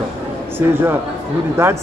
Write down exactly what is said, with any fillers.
seja unidade